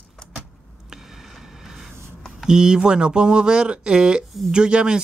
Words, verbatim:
Y bueno, podemos ver, eh, yo ya mencioné